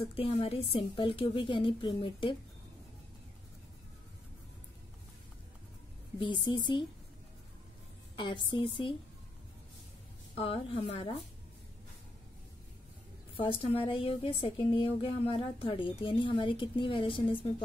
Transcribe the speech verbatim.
सकते हैं हमारे सिंपल क्यूबिक यानी प्रिमिटिव बीसीसी, एफसीसी और हमारा फर्स्ट हमारा ये हो गया, सेकंड ये हो गया हमारा, थर्ड ये। तो यानी हमारी कितनी वेरिएशन इसमें